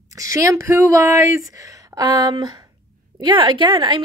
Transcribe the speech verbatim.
Shampoo wise, um, yeah, again, I mean,